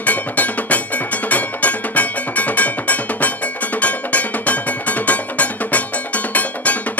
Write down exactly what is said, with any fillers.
(no speech)